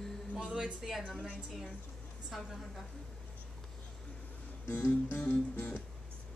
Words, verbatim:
All the way to the end, number nineteen. It's Hunka Hunka.